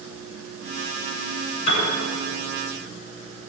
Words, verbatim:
(no speech)